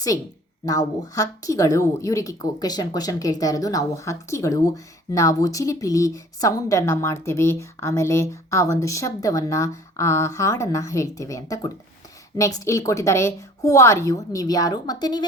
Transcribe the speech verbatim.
ಸಿಂಗ್. ನಾವು ಹಕ್ಕಿಗಳು. ಇವರಿಗೆ ಕ್ವೆಶನ್ ಕ್ವೆಶನ್ ಕೇಳ್ತಾ ಇರೋದು ನಾವು ಹಕ್ಕಿಗಳು, ನಾವು ಚಿಲಿಪಿಲಿ ಸೌಂಡನ್ನು ಮಾಡ್ತೇವೆ, ಆಮೇಲೆ ಆ ಒಂದು ಶಬ್ದವನ್ನು ಆ ಹಾಡನ್ನು ಹೇಳ್ತೇವೆ ಅಂತ ಕೊಡ್ತಾರೆ. ನೆಕ್ಸ್ಟ್ ಇಲ್ಲಿ ಕೊಟ್ಟಿದ್ದಾರೆ ಹೂ ಆರ್ ಯು, ನೀವು ಯಾರು ಮತ್ತು ನೀವೇ